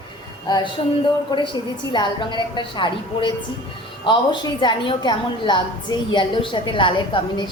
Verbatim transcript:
সুন্দর করে সেজেছি, লাল রঙের একটা শাড়ি পরেছি। অবশ্যই জানিও কেমন লাগছে ইয়েলোর সাথে লালের কম্বিনেশন।